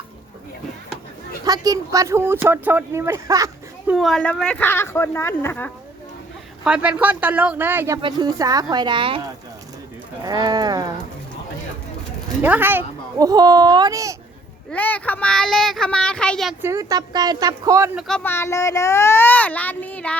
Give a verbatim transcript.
ถ้ากินปลาทูสดๆนี่มันหัวแล้วไม่ฆ่าคนนั้นนะคอยเป็นคนตลกเลยอย่าไปถือสาคอยได้เออเดี๋ยวให้โอ้โหนี่เลขเข้ามาเลขเข้ามาใครอยากซื้อตับไก่ตับคนก็มาเลยเด้อร้านนี้นะ